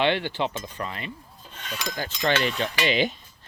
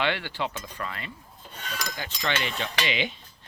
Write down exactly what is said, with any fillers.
the top of the frame, I put that straight edge up there,